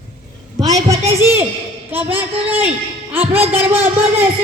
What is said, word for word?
ભાઈ ફતેહસિંહ, ગભરાતો નહીં, આપણો ધર્મ અમર રહેશે.